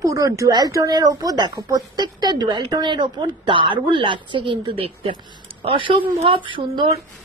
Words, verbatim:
পুরো ডুয়াল টোনের ওপর। দেখো প্রত্যেকটা ডুয়াল টোনের ওপর দারুণ লাগছে কিন্তু দেখতে, অসম্ভব সুন্দর